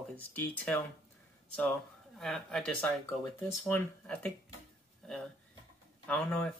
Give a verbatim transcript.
its detail. So I, I decided to go with this one. I think uh, I don't know if